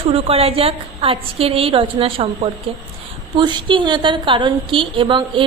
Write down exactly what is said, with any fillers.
শুরু করা যাক আজকের এই রচনা সম্পর্কে। পুষ্টিহীনতার কারণ কি এবং এর